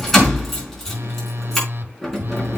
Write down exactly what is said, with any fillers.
(no speech)